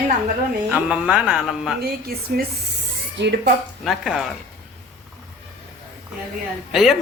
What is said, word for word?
అందులోని అమ్మమ్మ నానమ్మ నీ కిస్మిస్ జీడిపప్పు నాకు కావాలి. అయ్యో